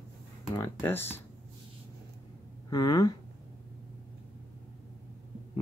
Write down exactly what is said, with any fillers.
You want this? Hmm?